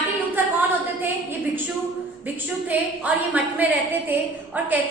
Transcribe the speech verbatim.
Martin Luther कौन होते थे? ये भिक्षु भिक्षु थे और ये मठ में रहते थे और कहते